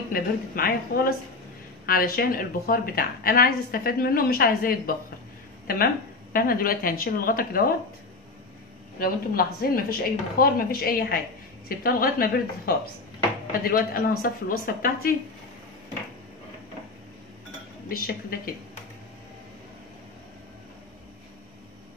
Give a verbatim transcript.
لبردت معايا خالص علشان البخار بتاعها، انا عايزه استفاد منه مش عايزاه يتبخر. تمام. فاحنا دلوقتي هنشيل الغطا كده اهوت. لو انتم ملاحظين مفيش اي بخار مفيش اي حاجه، سيبتها لغايه ما بردت خالص. فدلوقتي انا هصفي الوصفه بتاعتي بالشكل ده كده.